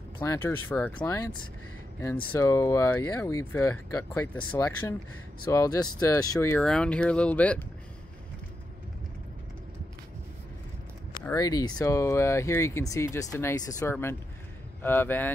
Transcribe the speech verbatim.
planters for our clients. And so uh, yeah, we've uh, got quite the selection. So I'll just uh, show you around here a little bit. Alrighty, so uh, here you can see just a nice assortment of